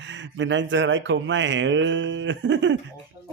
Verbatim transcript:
เป็นนั่นเจอไรคมไม่เหรอ